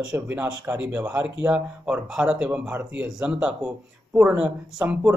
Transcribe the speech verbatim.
विनाशकारी व्यवहार किया और भारत एवं भारतीय जनता को पूर्ण संपूर्ण